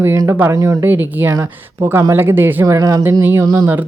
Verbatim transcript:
വീണ്ടും പറഞ്ഞുകൊണ്ട് ഇരിക്കുകയാണ്. അപ്പോൾ കമലയ്ക്ക് ദേഷ്യം വരണം, നന്ദിനി നീ ഒന്ന് നിർത്തി